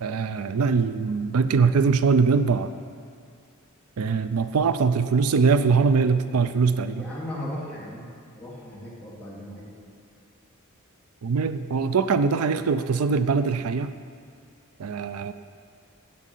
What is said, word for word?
آه لا، البنك المركزي مش هو اللي بيطبع. آه، المطبعة بتاعت الفلوس اللي هي في الهرم هي اللي بتطبع الفلوس يا تقريبا. عم هروح يا عم، اروح هناك واطبع اللي انا عايزه. وماله، هو أتوقع إن ده هيخدم اقتصاد البلد الحقيقة. آه،